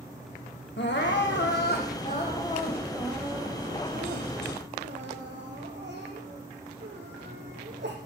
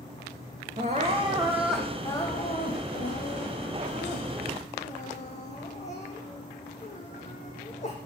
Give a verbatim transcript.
(no speech)